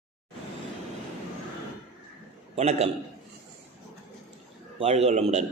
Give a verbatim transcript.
வணக்கம், வாழ்க வளமுடன்.